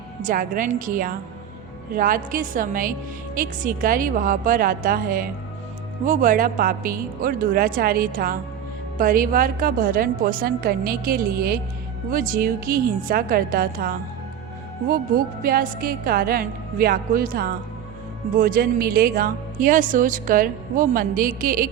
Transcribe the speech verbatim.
जागरण किया। रात के समय एक शिकारी वहाँ पर आता है। वो बड़ा पापी और दुराचारी था। परिवार का भरण पोषण करने के लिए वो जीव की हिंसा करता था। वो भूख प्यास के कारण व्याकुल था। भोजन मिलेगा यह सोचकर वो मंदिर के एक